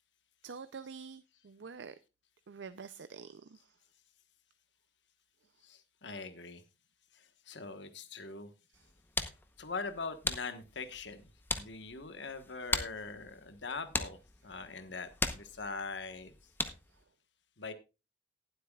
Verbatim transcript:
Totally worth revisiting. I agree. So it's true. So what about nonfiction? Do you ever dabble uh, in that besides by